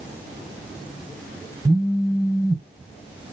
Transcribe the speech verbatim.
(no speech)